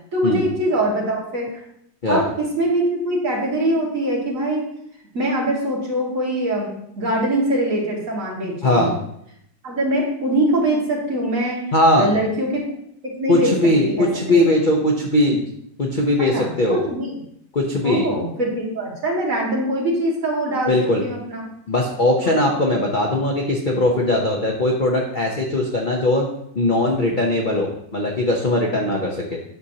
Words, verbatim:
तो मुझे एक हुँ। चीज़ और बताओ फिर, क्या? अब इसमें भी कोई कैटेगरी होती है कि भाई मैं अगर सोचो कोई अ, गार्डनिंग से रिलेटेड सामान बेच रही हूँ, हाँ। अगर मैं उन्हीं को बेच सकती हूँ, मैं अ, हाँ। लड़कियों के पिक्स नहीं कुछ बेच भी सकती कुछ ऐसे? भी बेचो, कुछ भी कुछ भी बेच अच्छा, सकते हो, कुछ भी? कुछ भी। ओह! फिर भी तो अच्छा है, मैं रैंडम कोई भी चीज़ का वो डाल सकती बिल्कुल। हूँ अपना। बस ऑप्शन ओके। आपको मैं बता दूँगा कि किस पे प्रॉफ़िट ज़्यादा होता है। कोई प्रोडक्ट ऐसे चूज़ करना जो नॉन रिटर्नेबल हो, मतलब कि कस्टमर रिटर्न ना कर सके।